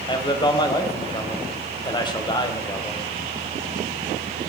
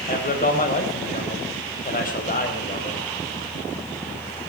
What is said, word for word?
I have lived all my life in the devil, and I shall die in the devil.